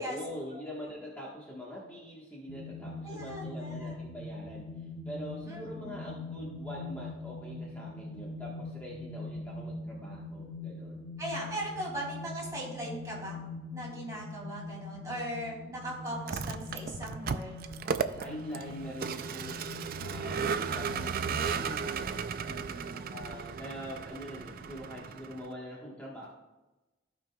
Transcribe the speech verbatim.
Yes. Oo, hindi naman natatapos sa mga bills, hindi natatapos sa mga Kaya nga. kailangan nating bayaran. Pero siguro mga a Mm. good one month okey na sa'kin yun tapos ready na ulit ako magtrabaho, gano'n. Kaya pero ikaw ba may mga sideline ka ba na ginagawa gano'n or naka-focus lang sa isang work? Sideline na rin Ah, na ano yun, siguro kahit siguro mawalan akong trabaho